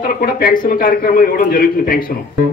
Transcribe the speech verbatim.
కూడా పెన్షన్ కార్యక్రమం ఇవ్వడం జరుగుతుంది. పెన్షన్